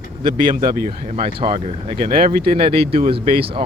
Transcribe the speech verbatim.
the B M W in my Targa. Again, everything that they do is based on